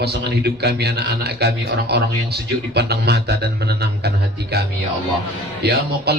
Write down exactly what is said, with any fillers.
Pasangan hidup kami, anak-anak kami, orang-orang yang sejuk dipandang mata dan menenangkan hati kami, ya Allah. Ya Muqallib